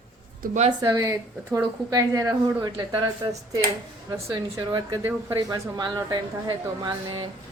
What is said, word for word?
તો બસ હવે થોડું ફૂંકાઈ જાય રહોડું એટલે તરત જ તે રસોઈની શરૂઆત કરી દેવું. ફરી પાછો માલનો ટાઈમ થાય તો માલને